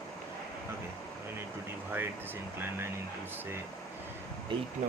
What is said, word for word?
Okay, we need to divide this inclined line into say eight